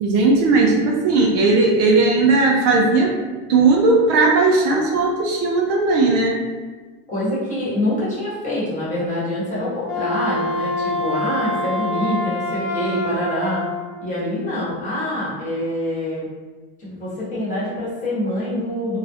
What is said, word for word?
Gente, mas tipo assim, ele, ele ainda fazia tudo para baixar a sua autoestima também, né? Coisa que nunca tinha feito, na verdade, antes era o contrário, né? Tipo, ah, você é bonita, e não sei o quê, e parará. E ali não. Ah, é... tipo, você tem idade para ser mãe do, do